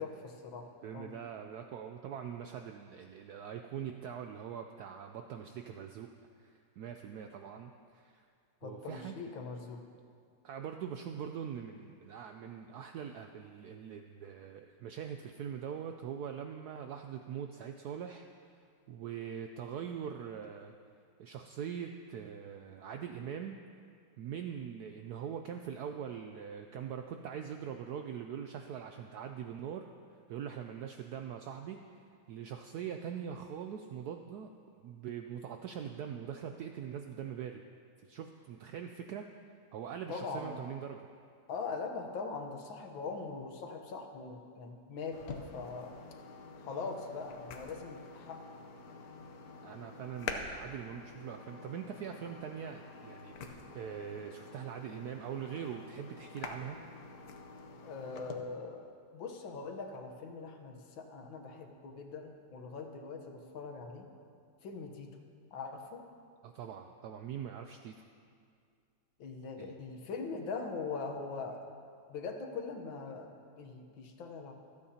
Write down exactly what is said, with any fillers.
تحفه الصراحه الفيلم اه. ده ده أقوى- وطبعا المشهد ال- ال- الايقوني بتاعه اللي هو بتاع بطه مشتركه مرزوق مية في المية طبعا. وفي بطه حاجه مشريكه مرزوق. انا برضو بشوف برضو ان من من أع- من احلى ال- ال- ال- ال- المشاهد في الفيلم دوت هو لما لحظة موت سعيد صالح وتغير آه، شخصية آه، عادل امام من ان هو كان في الاول آه، كان باراكوت عايز يضرب الراجل اللي بيقول له شخلل عشان تعدي بالنار، بيقول له احنا ملناش في الدم يا صاحبي، لشخصية تانية خالص مضادة ب- متعطشة للدم وداخلة بتقتل الناس بدم بارد. شفت متخيل الفكرة؟ هو قلب الشخصية مية وتمانين طبعا. درجة. اه قلبها طبعا، ده صاحب عمره وصاحب صاحبه يعني مات، ف خلاص بقى هو لازم حق. انا فعلا عادل امام بشوف له افلام. طب انت في افلام تانية يعني آه، شفتها لعادل امام او لغيره تحب تحكي لي عنها؟ أه بص هقول لك على فيلم لأحمد السقا أنا بحبه جدا ولغاية دلوقتي بتفرج عليه. فيلم تيتو، عارفه؟ اه طبعا طبعا، مين ما يعرفش تيتو؟ ال- ال- إيه. الفيلم ده هو هو بجد كل ما بي- بيشتغل